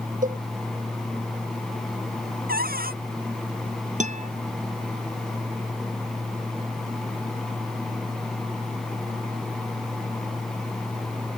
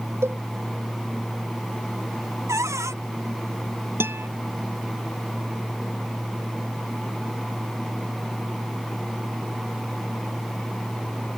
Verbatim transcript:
(no speech)